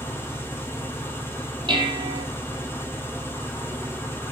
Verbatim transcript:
(no speech)